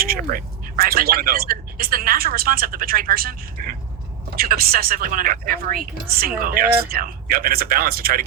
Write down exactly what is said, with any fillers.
relationship, right? Right, but like, it's, the, it's the natural response of the betrayed person mm-hmm. to obsessively want to know every single yes. detail. Yep, and it's a balance to try to